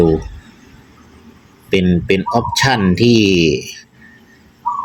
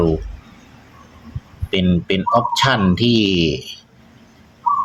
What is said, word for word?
เป็นเป็นออปชั่นที่